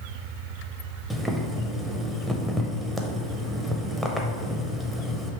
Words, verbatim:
(no speech)